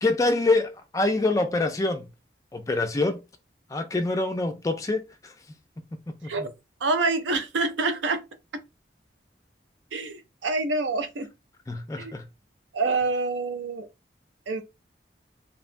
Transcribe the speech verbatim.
¿Qué tal le ha ido la operación? ¿Operación? Ah, ¿que no era una autopsia? Oh my God. Ay, no. Uh,